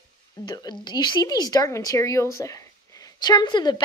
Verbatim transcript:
the, you see these dark materials? Turn to the back.